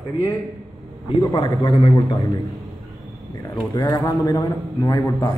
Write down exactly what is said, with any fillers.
Bien, mido para que tú veas que no hay voltaje. Mira, mira, lo estoy agarrando, mira, mira, no hay voltaje.